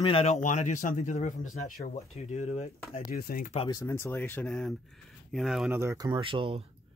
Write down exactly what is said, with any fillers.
I mean, I don't want to do something to the roof. I'm just not sure what to do to it. I do think probably some insulation and, you know, another commercial